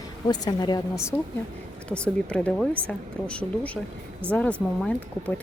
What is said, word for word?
Ось ця нарядна сукня. Хто собі придивився, прошу дуже. Зараз момент купити.